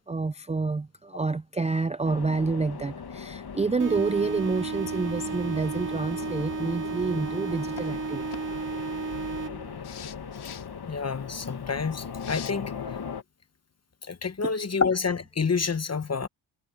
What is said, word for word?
of uh, or care or value like that. Even though real emotions investment doesn't translate neatly into digital activity. Yeah, sometimes I think technology gives us an illusions of uh,